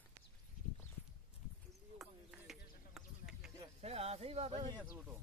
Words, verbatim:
है। हाँ सही बात है।